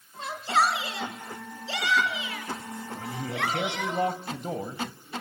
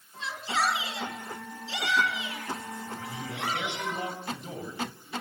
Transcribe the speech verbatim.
I'll tell you. Get out of here! You carefully lock the door.